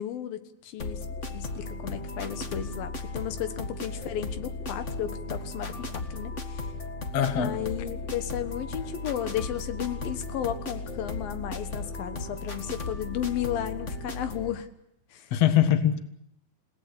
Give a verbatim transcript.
ajuda, te, te explica como é que faz as coisas lá. Porque tem umas coisas que é um pouquinho diferente do quatro, eu que tô acostumada com o quatro, né? Uhum. Aí o pessoal é muito gente boa, deixa você dormir, eles colocam cama a mais nas casas só pra você poder dormir lá e não ficar na rua.